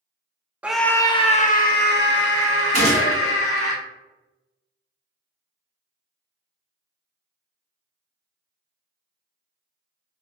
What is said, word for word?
(no speech)